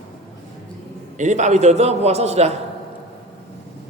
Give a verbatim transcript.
Ini Pak Widodo puasa sudah